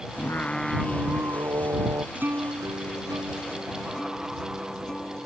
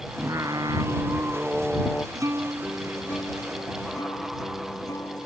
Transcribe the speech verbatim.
(no speech)